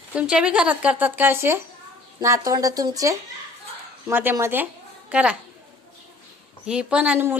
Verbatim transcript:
तुमच्या बी घरात करतात का असे नातवंड तुमचे मध्ये मध्ये करा ही पण आणि